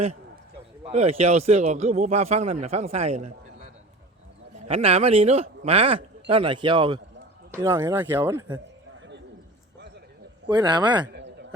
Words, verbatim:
เออเขียวเสือกออกคือหมูปลาฟังนั่นน่ะฟังไส้น่ะหันหน้ามานี่เนาะหมานั่นน่ะเขียวพี่น้องเห็นว่าเขียวมันโอ้ยหน้ามา